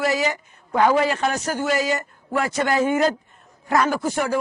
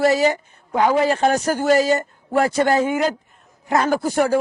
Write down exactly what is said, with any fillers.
weeye waxa weeye qalasad weeye waa jabaahirad raxma ku soo